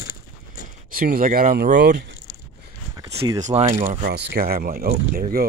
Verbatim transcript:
As soon as I got on the road, I could see this line going across the sky. I'm like, oh, there it goes.